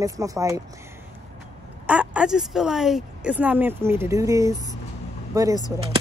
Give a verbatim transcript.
Missed my flight. I, I just feel like it's not meant for me to do this, but it's whatever.